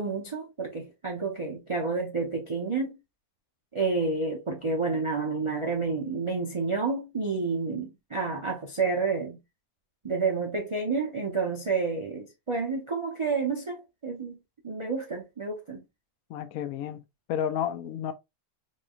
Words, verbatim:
mucho, porque es algo que, que hago desde pequeña, eh, porque bueno, nada, mi madre me, me enseñó y a, a coser eh, desde muy pequeña, entonces, pues es como que, no sé, es- me gusta, me gusta. Ah, qué bien. Pero no, no